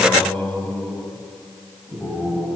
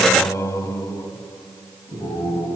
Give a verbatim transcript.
(no speech)